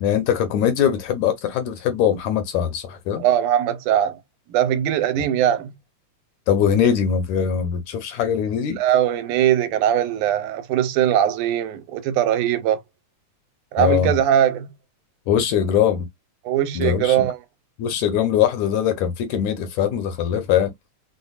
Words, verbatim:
يعني انت ككوميديا بتحب اكتر حد بتحبه هو محمد سعد، صح كده؟ اه، محمد سعد ده في الجيل القديم يعني. طب وهنيدي ما ب- ما بتشوفش حاجه لهنيدي؟ لا، وهنيدي كان عامل آه، فول الصين العظيم وتيتا رهيبة، كان عامل اه، كذا حاجة. وش اجرام. ووش ده وش جرام. وش اجرام لوحده، ده ده كان فيه كميه افيهات متخلفه يعني.